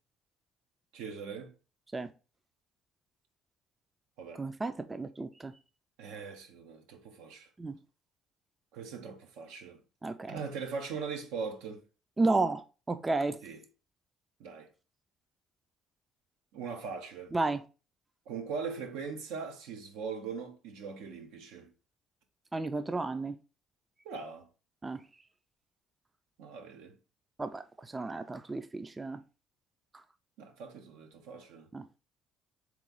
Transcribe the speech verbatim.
Cesare? Sì. Vabbè. Come fai a saperle tutte? Eh sì, vabbè, è troppo facile. Mm. Questo è troppo facile. Ok. Ah, te ne faccio una di sport. No, ok. Sì, dai. Una facile. Vai. Con quale frequenza si svolgono i giochi olimpici? Ogni quattro anni. Brava. Ah. Ah, vedi. Vabbè, questo non è tanto difficile. No, infatti ti ho detto facile. Ah.